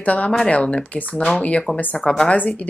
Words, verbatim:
pintando amarelo, né? Porque senão ia começar com a base e